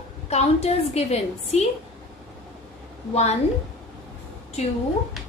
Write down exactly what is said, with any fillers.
counters given. See, one, two,